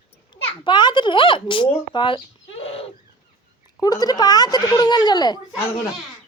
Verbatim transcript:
பார்த்துட்டு கொடுத்துட்டு பார்த்துட்டு கொடுங்கன்னு சொல்லு.